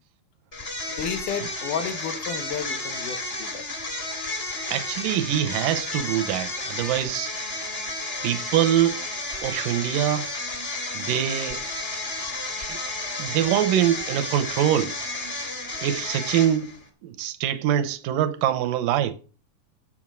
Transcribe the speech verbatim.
So he said, "What is good for India citizen, we have to do that." Actually, he has to do that. Otherwise, people of India, they they won't be in, in a control if Sachin statements do not come on alive.